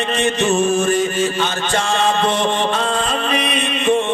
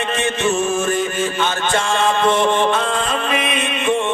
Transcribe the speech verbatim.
দূরে আর যাবো আমি।